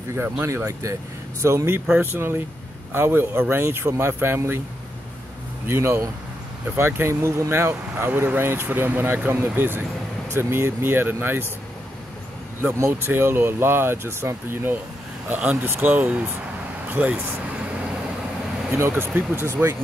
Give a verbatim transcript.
if you got money like that. So me personally, I will arrange for my family. You know, if I can't move them out, I would arrange for them when I come to visit to meet me at a nice little motel or a lodge or something, you know, an undisclosed place. You know, because people just waiting.